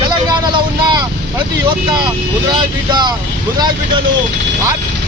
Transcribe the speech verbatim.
తెలంగాణలో ఉన్న ప్రతి ఒక్క ముదిరాజ్ బిడ్డ ముదిరాజ్ బిడ్డలు